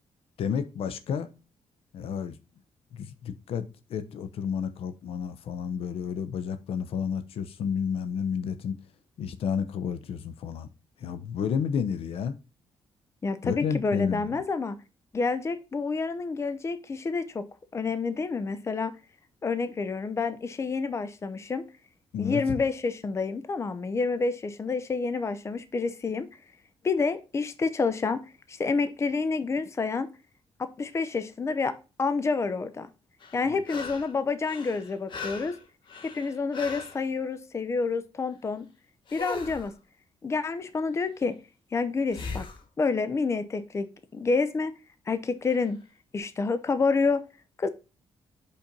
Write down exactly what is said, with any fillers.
demek başka. Ya, dikkat et oturmana kalkmana falan, böyle öyle bacaklarını falan açıyorsun bilmem ne, milletin iştahını kabartıyorsun falan. Ya böyle mi denir ya? Ya tabii ki Böyle böyle denir mi? denmez ama gelecek bu uyarının geleceği kişi de çok önemli değil mi? Mesela örnek veriyorum, ben işe yeni başlamışım. Evet. yirmi beş yaşındayım, tamam mı? yirmi beş yaşında işe yeni başlamış birisiyim. Bir de işte çalışan, işte emekliliğine gün sayan altmış beş yaşında bir amca var orada. Yani hepimiz ona babacan gözle bakıyoruz. Hepimiz onu böyle sayıyoruz, seviyoruz, ton ton bir amcamız. Gelmiş bana diyor ki ya Gülis bak, böyle mini etekli gezme. Erkeklerin iştahı kabarıyor. Kız